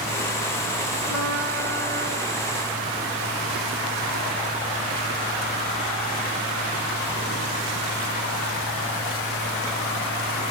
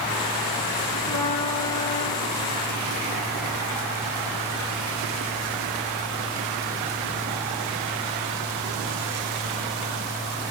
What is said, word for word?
(no speech)